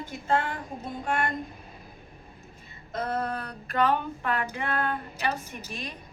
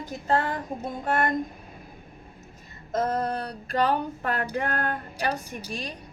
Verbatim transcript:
kita hubungkan uh, ground pada L C D